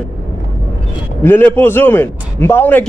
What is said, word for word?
Lele pozo men. Mba one